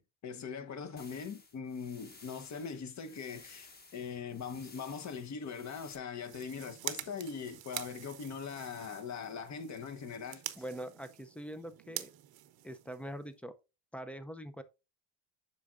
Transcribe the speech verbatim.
Estoy de acuerdo también. Mm, no sé, me dijiste que eh, vam- vamos a elegir, ¿verdad? O sea, ya te di mi respuesta y pues a ver qué opinó la, la, la gente, ¿no? En general. Bueno, aquí estoy viendo que está, mejor dicho, parejo cincuenta.